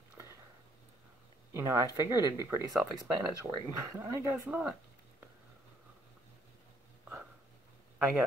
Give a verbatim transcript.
You know, I figured it'd be pretty self-explanatory, but I guess not. I get